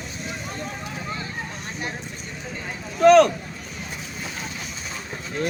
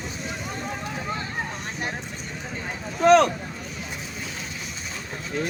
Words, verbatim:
Go!